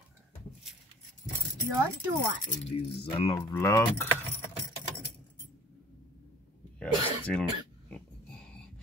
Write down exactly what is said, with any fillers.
Lot one. The Xenovlog. Yeah, still